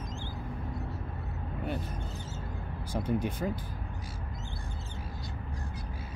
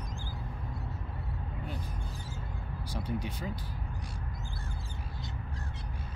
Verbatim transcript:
Right, something different.